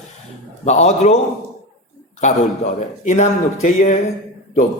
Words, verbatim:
معاد رو قبول داره. اینم نکته دوم.